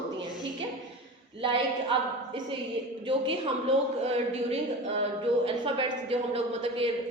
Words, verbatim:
होती हैं, ठीक है। लाइक अब इसे जो कि हम लोग ड्यूरिंग जो अल्फ़ाबेट्स जो हम लोग मतलब कि